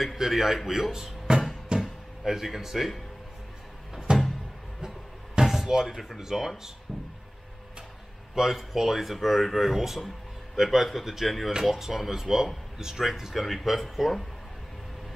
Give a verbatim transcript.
thirty-eight wheels, as you can see. Slightly different designs. Both qualities are very, very awesome. They both got the genuine locks on them as well. The strength is going to be perfect for them.